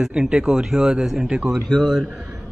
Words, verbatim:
There's intake over here, there's intake over here.